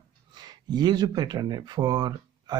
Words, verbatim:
ये जो पैटर्न है फॉर